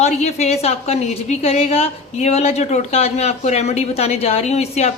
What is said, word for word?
और ये फेस आपका नीच भी करेगा। ये वाला जो टोटका आज मैं आपको रेमेडी बताने जा रही हूँ, इससे आप